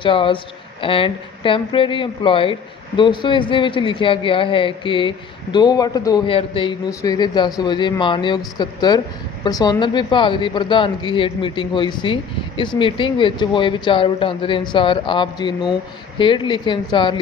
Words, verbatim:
Charged and temporary employed. ਦੋਸਤੋ ਇਸ ਦੇ ਵਿੱਚ ਲਿਖਿਆ ਗਿਆ ਹੈ ਕਿ ਦੋ ਅੱਠ ਦੋ ਹਜ਼ਾਰ ਤੇਈ ਨੂੰ ਸਵੇਰੇ ਦਸ ਵਜੇ ਮਾਨਯੋਗ ਸਕੱਤਰ ਪਰਸੋਨਲ ਵਿਭਾਗ ਦੀ ਪ੍ਰਧਾਨਗੀ ਹੇਠ ਮੀਟਿੰਗ ਹੋਈ ਸੀ। ਇਸ ਮੀਟਿੰਗ ਵਿੱਚ ਹੋਏ ਵਿਚਾਰ ਵਟਾਂਦਰੇ ਅਨੁਸਾਰ ਆਪ ਜੀ ਨੂੰ ਹੇਠ ਲਿਖੇ ਅਨੁਸਾਰ